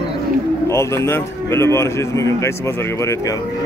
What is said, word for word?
Oldindan bilib olishingiz mumkin qaysi bozorga borayotgan